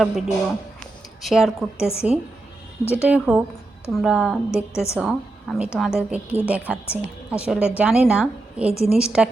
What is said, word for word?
Video share করতেছি। যেটাই হোক তোমরা দেখতেছো আমি তোমাদেরকে কি দেখাচ্ছি, আসলে জানি না এই জিনিসটা